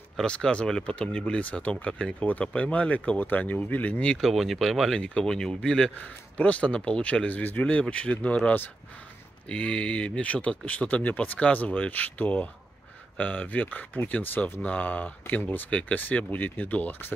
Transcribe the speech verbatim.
Рассказывали потом небылицы о том, как они кого-то поймали, кого-то они убили. Никого не поймали, никого не убили. Просто наполучали звездюлей в очередной раз. И мне что-то что-то мне подсказывает, что э, век путинцев на Кенгурской косе будет недолг. Кстати,